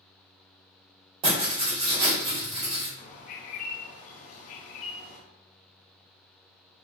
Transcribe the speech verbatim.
(no speech)